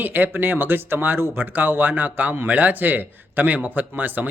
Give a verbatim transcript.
એપને મગજ તમારું ભટકાવવાના કામ મળ્યા છે. તમે મફતમાં સમય